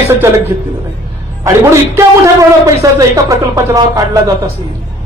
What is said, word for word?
संचालक घेतलेलं नाही आणि म्हणून इतक्या मोठ्या पैशाचा एका प्रकल्पाच्या नावावर काढला जात असेल